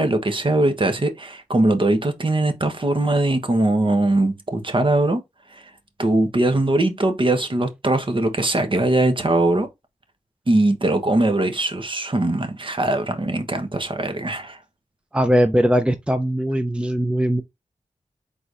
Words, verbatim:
lo que sea, bro, y te hace, como los doritos tienen esta forma de como cuchara, bro, tú pillas un dorito, pillas los trozos de lo que sea que le haya echado, bro, y te lo come, bro, y eso es un manjada, bro, a mí me encanta esa verga. A ver, es verdad que está muy, muy, muy, muy